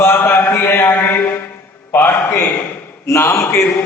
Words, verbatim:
बात आती है आगे पाठ के नाम के रूप